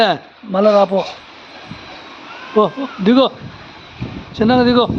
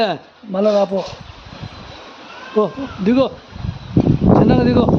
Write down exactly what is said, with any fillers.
మళ్ళా రాపో ఓ దిగో చిన్నగా దిగో